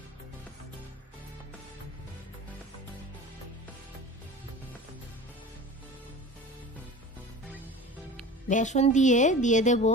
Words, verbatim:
বেসন দিয়ে দিয়ে দেব